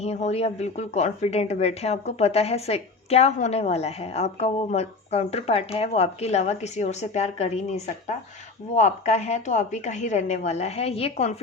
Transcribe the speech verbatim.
हो रही, आप बिल्कुल कॉन्फिडेंट बैठे हैं, आपको पता है से क्या होने वाला है। आपका वो काउंटर पार्ट है वो आपके अलावा किसी और से प्यार कर ही नहीं सकता, वो आपका है तो आप ही का ही रहने वाला है, ये कॉन्फिडेंस